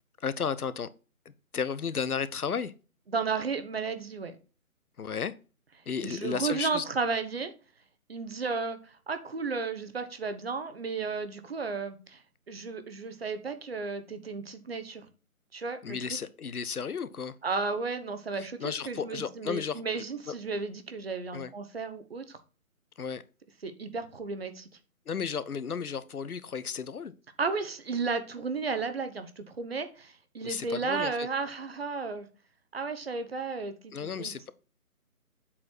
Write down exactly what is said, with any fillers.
Attends, attends, attends. Tu es revenu d'un arrêt de travail? D'un arrêt maladie, ouais. Ouais et l Je la seule reviens chose travailler, il me dit, heu: «Ah cool, heu, j'espère que tu vas bien, mais heu, du coup, heu, je je savais pas que tu étais une petite nature». Tu vois le Mais il est truc? sé il est sérieux ou quoi? Ah ouais, non, ça m'a choquée Non, parce genre que je pour me genre dis: non mais «Mais genre imagine si je lui avais dit que j'avais un ouais. cancer ou autre?» Ouais. C'est hyper problématique. Non mais genre mais non mais genre pour lui, il croyait que c'était drôle? Ah oui, il l'a tourné à la blague, hein, je te promets. Il Mais c'est était pas drôle en là, heu: fait. «Ah ah ah, heu, ah ouais, je savais pas, heu, que tu Non, non, mais étais une c'est pas